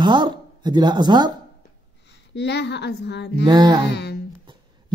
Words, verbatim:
أزهار؟ هذه لها أزهار؟ لها أزهار. نعم.